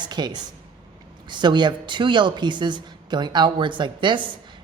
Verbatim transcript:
case. So we have two yellow pieces going outwards like this,